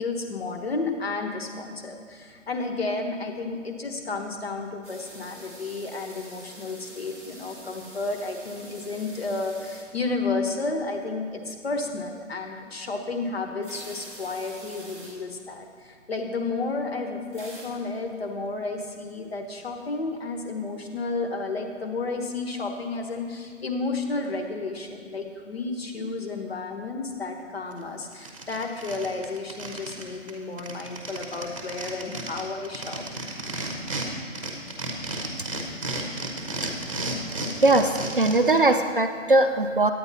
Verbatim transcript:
feels modern and responsive. And again, I think it just comes down to personality and emotional state. You know, comfort, I think, isn't uh, universal. I think it's personal, and shopping habits just quietly reveals that. Like the more I reflect on it, the more I see that shopping as emotional, uh, like the more I see shopping as an emotional regulation. Like we choose environments that calm us. That realization just made me more mindful about where and how I shop. Yes, another aspect uh,